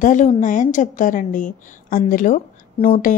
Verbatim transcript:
అర్థాలు ఉన్నాయని చెప్తారండి. అందులో నూట